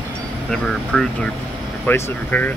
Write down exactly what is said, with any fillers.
Never approved to replace it, repair it.